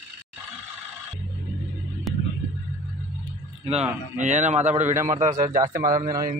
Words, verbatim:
ಇದು ಏನೇ ಮಾತಾಡ್ಬಿಟ್ಟು ವಿಡಿಯೋ ಮಾಡ್ತಾರೆ ಸರ್, ಜಾಸ್ತಿ ಮಾತಾಡ್ತೀನಿ ನಾವು.